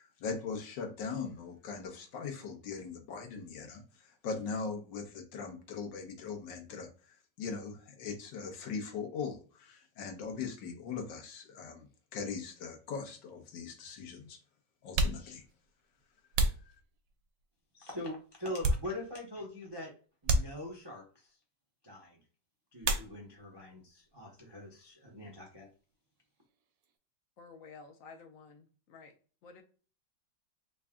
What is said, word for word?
That was shut down or kind of stifled during the Biden era, but now with the Trump drill baby drill mantra, you know, it's uh, free for all. And obviously all of us um, carries the cost of these decisions, ultimately. So, Philip, what if I told you that no sharks died due to wind turbines off the coast of Nantucket? Or whales, either one, right? What if